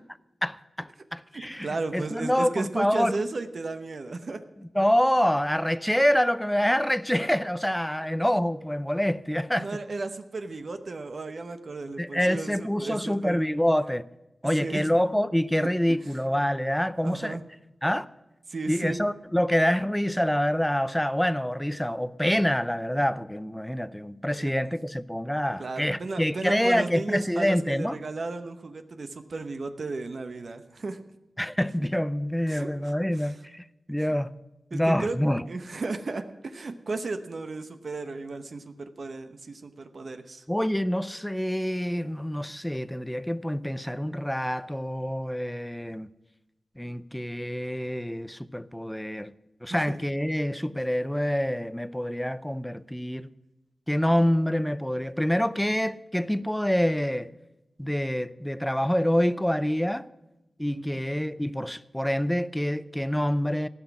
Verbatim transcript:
Claro, pues Eso es, es no, que por escuchas favor. eso y te da miedo. No, arrechera, lo que me da es arrechera, o sea, enojo, pues molestia. No, era, era súper bigote, oh, ya me acuerdo, le Él pusieron se su- puso ese súper nombre. bigote. Oye, Sí, qué sí. loco y qué ridículo, vale, ¿ah? ¿Cómo se...? Ajá. ¿Ah? Sí, Y sí. eso lo que da es risa, la verdad. O sea, bueno, risa o pena, la verdad, porque imagínate, un presidente que se ponga, Claro, que, pena, que pena por crea los que es niños a los que presidente, le ¿no? regalaron un juguete de súper bigote de Navidad. Dios mío, me imagino. Dios, Es que no, creo no. que... ¿Cuál sería tu nombre de superhéroe? Igual sin superpoderes, sin superpoderes. Oye, no sé, no, no sé, tendría que pues, pensar un rato eh, en qué superpoder, o sea, en qué superhéroe me podría convertir, qué nombre me podría. Primero, qué, qué tipo de, de, de trabajo heroico haría y, qué, y por, por ende, qué, qué nombre